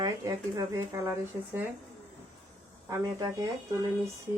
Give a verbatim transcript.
একইভাবে কালার এসেছে, আমি এটাকে তুলে নিচ্ছি।